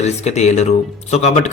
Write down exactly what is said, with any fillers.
Risk అయితే వేయలేరు. So కాబట్టి